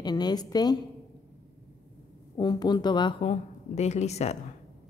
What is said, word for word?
en este un punto bajo deslizado.